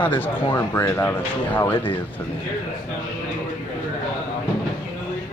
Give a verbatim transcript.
Try this cornbread out and see how it is to me.